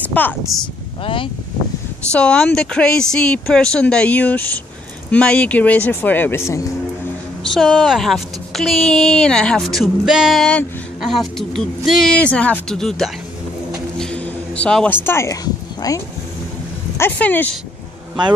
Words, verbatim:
spots, right? So I'm the crazy person that use magic eraser for everything. So I have to clean, I have to bend, I have to do this, I have to do that. So I was tired, right? I finished my